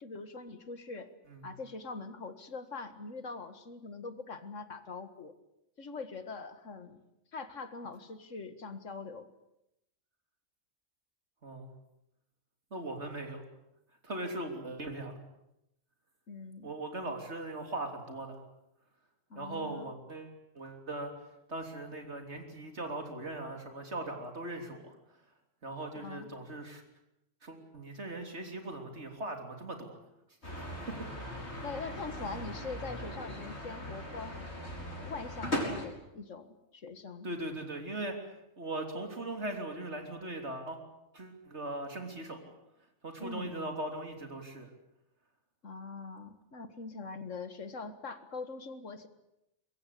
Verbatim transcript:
就比如说你出去啊，在学校门口吃个饭，你遇到老师，你可能都不敢跟他打招呼，就是会觉得很害怕跟老师去这样交流。哦，那我们没有，特别是我这样。嗯，我我跟老师那个话很多的，然后我那我的当时那个年级教导主任啊，什么校长啊都认识我，然后就是总是说你这人学习不怎么地，话怎么这么多？那那看起来你是在学校里面偏活泼、外向的一种学生。对对对对，因为我从初中开始我就是篮球队的哦，这个升旗手，从初中一直到高中一直都是。嗯、啊，那听起来你的学校大高中生活